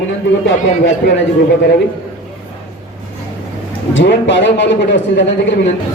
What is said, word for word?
विनंती करतो आपण व्यासपीठाची कृपा करावी. जीवन पारायण मालू कुठे असतील त्यांना देखील विनंती.